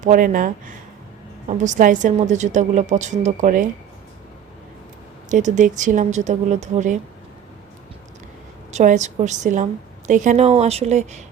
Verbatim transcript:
পরে না, আব্বু স্লাইসের মধ্যে জুতাগুলো পছন্দ করে, যেহেতু দেখছিলাম জুতাগুলো ধরে চয়েস করছিলাম। তো এখানেও আসলে